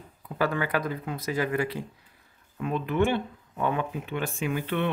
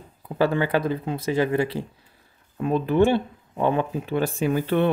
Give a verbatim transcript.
comprado no Mercado Livre, como vocês já viram aqui. A moldura, ó, uma pintura assim muito